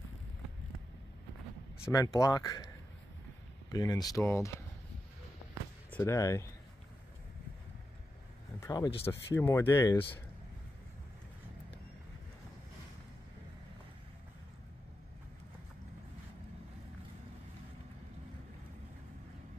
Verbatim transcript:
Cement block being installed today, and probably just a few more days